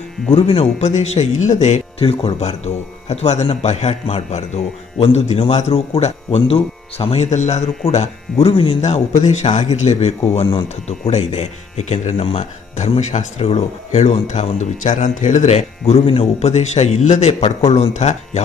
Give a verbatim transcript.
ಗುರುವಿನ ಉಪದೇಶ ಇಲ್ಲದೆ ತಿಳ್ಕೊಳ್ಬಾರ್ದು ಅಥವಾ ಅದನ್ನ ಬೈಹಾಟ್ ಮಾಡಬಾರ್ದು. ಒಂದು ದಿನವಾದರೂ ಕೂಡ, ಒಂದು ಸಮಯದಲ್ಲಾದರೂ ಕೂಡ ಗುರುವಿನಿಂದ ಉಪದೇಶ ಆಗಿರಲೇಬೇಕು ಅನ್ನುವಂಥದ್ದು ಕೂಡ ಇದೆ. ಏಕೆಂದ್ರೆ ನಮ್ಮ ಧರ್ಮಶಾಸ್ತ್ರಗಳು ಹೇಳುವಂತಹ ಒಂದು ವಿಚಾರ ಅಂತ ಹೇಳಿದ್ರೆ, ಗುರುವಿನ ಉಪದೇಶ ಇಲ್ಲದೆ ಪಡ್ಕೊಳ್ಳುವಂತಹ